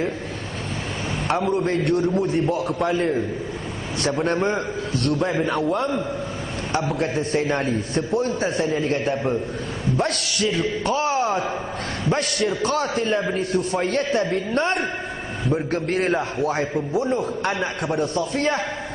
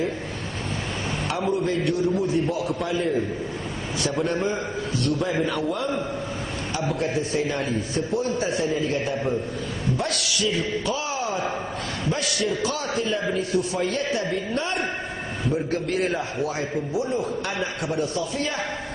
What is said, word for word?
Amr bin Jurmuz dibawa kepala. Siapa nama? Zubair bin Awam. Apa kata Sayyidina Ali? Sepontan Sayyidina Ali kata apa? Bashir qat Bashir qatil ibn Sufayyah bin nar. Bergembiralah wahai pembunuh anak kepada Safiyah